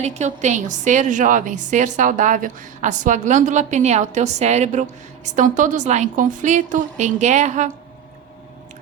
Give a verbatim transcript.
que eu tenho, ser jovem, ser saudável, a sua glândula pineal, teu cérebro, estão todos lá em conflito, em guerra,